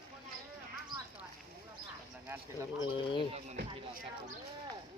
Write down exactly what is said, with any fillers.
สำนักงานเขต